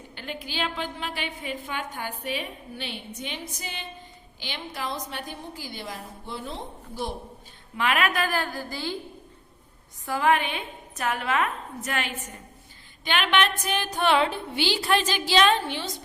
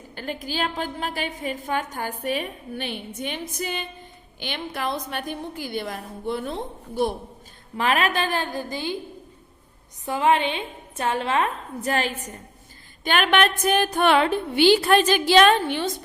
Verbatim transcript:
એટલે ક્રિયાપદમાં કંઈ ફેરફાર થશે નહીં, જેમ છે એમ કાઉન્સમાંથી મૂકી દેવાનું, ગોનું ગો. મારા દાદા દાદી સવારે ચાલવા જાય છે. ત્યારબાદ છે થર્ડ, વી ખાલી જગ્યા ન્યૂઝ